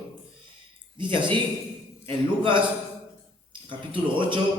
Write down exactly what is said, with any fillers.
Dice así en Lucas capítulo ocho,